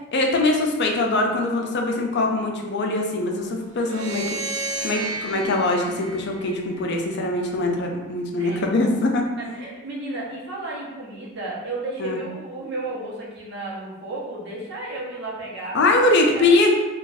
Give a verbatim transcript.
Eu também sou suspeita, eu adoro quando eu vou no Subway, sempre coloco um monte de bolha assim, mas eu só fico pensando como é que, como é que, como é, que é a lógica assim, do cachorro quente com purê, sinceramente não entra muito na minha cabeça. Menina, e falar em comida, eu deixei hum. meu, o meu almoço aqui na, no fogo, deixa eu ir lá pegar. Ai, guria, que perigo!